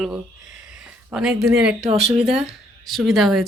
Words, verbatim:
অনেক দিনের একটা অসুবিধা সুবিধা হয়েছে।